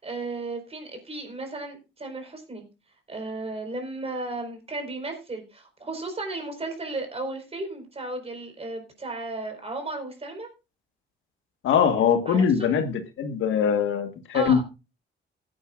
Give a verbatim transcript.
آآ في في مثلًا تامر حسني، آآ لمّا كان بيمثّل، خصوصًا المسلسل أو الفيلم بتاعه ديال آآ بتاع عمر وسلمى. آه، هو كل عرفتو؟ البنات بتحب بتحب آه.